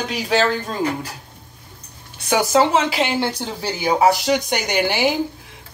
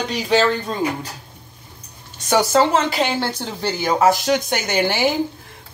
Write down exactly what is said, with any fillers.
be very rude. So someone came into the video. I should say their name,